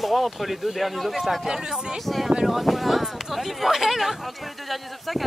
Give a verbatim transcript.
Droit entre les deux derniers obstacles. Elle le sait, elle aura mis pour elle. Entre les deux derniers obstacles.